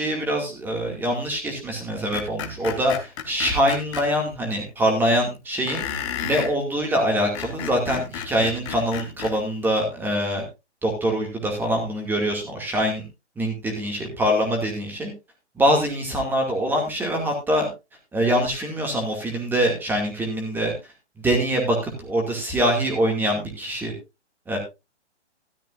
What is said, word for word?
biraz e, yanlış geçmesine sebep olmuş. Orada shine'layan, hani parlayan şeyin ne olduğuyla alakalı. Zaten hikayenin kanalın kalanında e, Doktor Uyku'da falan bunu görüyorsun. O shining dediğin şey, parlama dediğin şey. Bazı insanlarda olan bir şey ve hatta e, yanlış bilmiyorsam o filmde, Shining filminde Danny'e bakıp orada siyahi oynayan bir kişi e,